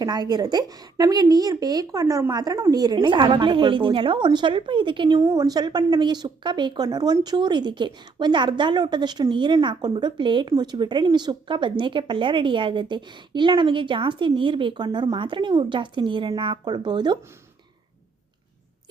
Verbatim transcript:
ಚೆನ್ನಾಗಿರುತ್ತೆ. ನಮಗೆ ನೀರು ಬೇಕು ಅನ್ನೋರು ಮಾತ್ರ ನಾವು ನೀರನ್ನು ಯಾವಾಗಲೇ ಹೇಳಿದ್ದೀನಲ್ವ, ಒಂದು ಸ್ವಲ್ಪ ಇದಕ್ಕೆ ನೀವು ಒಂದು ಸ್ವಲ್ಪ ನಮಗೆ ಸುಕ್ಕ ಬೇಕು ಅನ್ನೋರು ಒಂಚೂರು ಇದಕ್ಕೆ ಒಂದು ಅರ್ಧ ಲೋಟದಷ್ಟು ನೀರನ್ನು ಹಾಕ್ಕೊಂಡ್ಬಿಟ್ಟು ಪ್ಲೇಟ್ ಮುಚ್ಚಿಬಿಟ್ರೆ ನಿಮಗೆ ಸುಕ್ಕ ಬದನೆಕಾಯಿ ಪಲ್ಯ ರೆಡಿ ಆಗುತ್ತೆ. ಇಲ್ಲ ನಮಗೆ ಜಾಸ್ತಿ ನೀರು ಬೇಕು ಅನ್ನೋರು ಮಾತ್ರ ನೀವು ಜಾಸ್ತಿ ನೀರನ್ನು ಹಾಕ್ಕೊಳ್ಬೋದು.